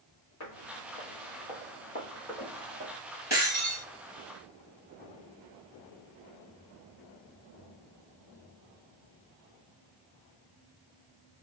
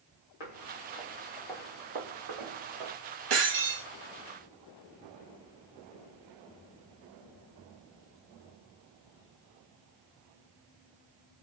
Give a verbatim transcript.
(no speech)